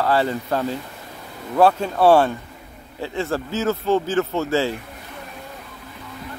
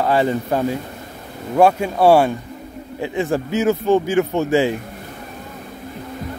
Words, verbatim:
Island family, rocking on. It is a beautiful, beautiful day.